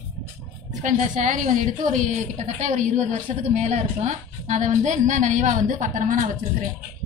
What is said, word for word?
இப்போ இந்த சேரீ வந்து எடுத்து ஒரு கிட்டத்தட்ட ஒரு இருபது வருஷத்துக்கு மேலே இருக்கும். அதை வந்து இன்னும் நினைவாக வந்து பத்திரமா நான் வச்சுருக்கிறேன்.